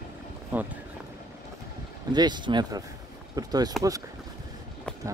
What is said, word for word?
Вот. десять метров. Крутой спуск.